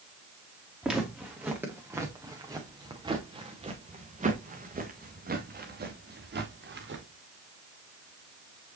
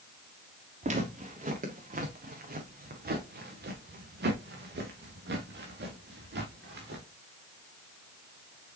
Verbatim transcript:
(no speech)